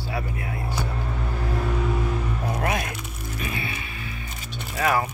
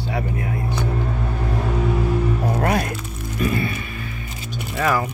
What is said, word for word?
Seven, yeah, I need seven. Alright. So now